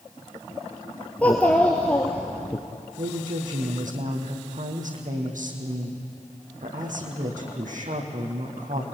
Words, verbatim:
The Egyptian was now in the finest vein of spleen. Acid wit grew sharper and more hot.